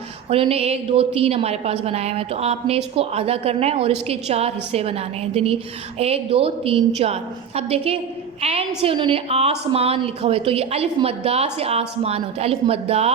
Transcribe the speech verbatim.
और इन्होंने एक दो तीन हमारे पास बनाया हुआ है, तो आपने इसको आधा करना है और इसके चार हिस्से बनाने हैं। यानी एक दो तीन चार। अब देखिए एंड से उन्होंने आसमान लिखा हुआ है, तो ये अलिफ मद्दा से आसमान होता है, अलिफ मद्दा